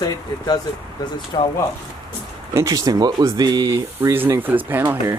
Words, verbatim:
It doesn't doesn't stall well. Interesting. What was the reasoning for this panel here?